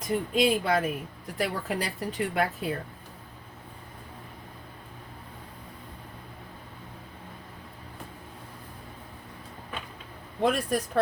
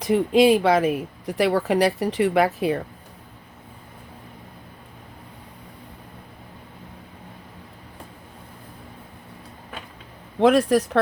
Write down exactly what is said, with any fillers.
to anybody that they were connecting to back here. What is this person?